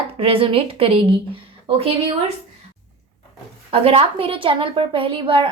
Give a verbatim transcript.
Resonate करेगी। Okay viewers, अगर आप मेरे चैनल पर पहली बार